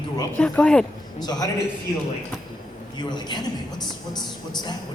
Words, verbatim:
grew up. Yeah, with. Go ahead. So how did it feel like you were like, anime? What's what's what's that? What